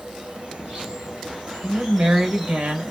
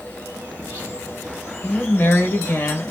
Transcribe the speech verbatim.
He was married again.